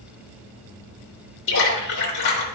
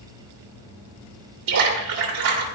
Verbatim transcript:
(no speech)